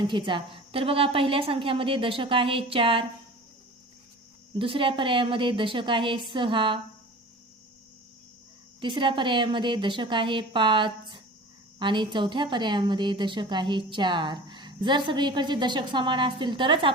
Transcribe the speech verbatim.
संख्येचा, तर बघा पहिल्या संख्यामध्ये दशक आहे चार, दुसऱ्या पर्यायामध्ये दशक आहे सहा, तिसऱ्या पर्यायामध्ये दशक आहे पाच आणि चौथ्या पर्यायामध्ये दशक आहे चार. जर सगळीकडचे दशक समान असतील तरच